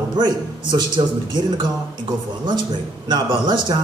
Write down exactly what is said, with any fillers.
break. So she tells me to get in the car and go for a lunch break. Now about lunchtime,